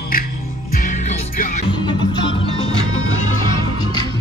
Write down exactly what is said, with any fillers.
(no speech)